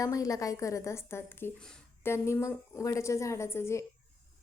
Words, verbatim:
त्या महिला काय करत असतात की त्यांनी मग वडाच्या झाडाचं जे